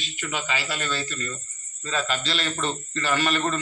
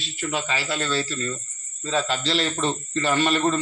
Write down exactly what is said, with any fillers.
ఇచ్చిండో ఆ కాగితాలు ఏవైతున్నాయో మీరు ఆ కబ్జాలో ఇప్పుడు ఇక్కడ హనుమల్లి గుడి